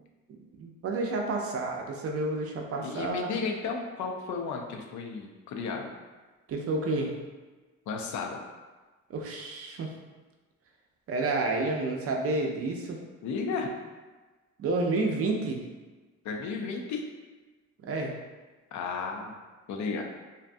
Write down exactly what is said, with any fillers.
Vou deixar passar, dessa vez eu vou deixar E me passar. diga então, qual foi o ano que ele foi criado, Que foi o quê? lançado? Oxi, pera aí, eu não sabia disso. Diga, dois mil e vinte. dois mil e vinte? É. Ah, tô ligado.